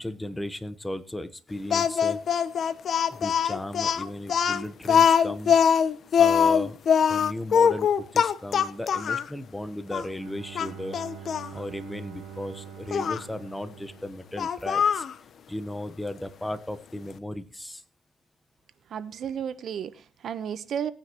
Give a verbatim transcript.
Future generations also experience uh, the charm, even if bullet trains come, uh, the new model coaches come, the emotional bond with the railway should uh, remain because railways are not just the metal tracks, you know, they are the part of the memories. Absolutely. And we still